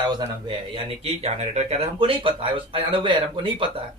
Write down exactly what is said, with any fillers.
I was unaware, यानी कि यहाँ नरेटर कह रहा है हमको नहीं पता, आई वॉज अनअवेयर, हमको नहीं पता।